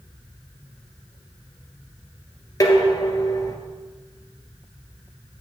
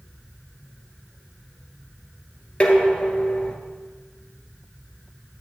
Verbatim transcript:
(no speech)